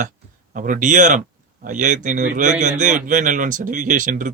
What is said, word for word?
அப்புறம் டிஆர்எம் ஐயாயிரத்தி ஐநூறு ரூபாய்க்கு வந்து விட்வைன் எல் ஒன் சர்டிஃபிகேஷன் இருக்கு.